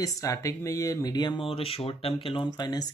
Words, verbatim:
starting में ये medium और शॉर्ट टर्म के लोन फाइनेंस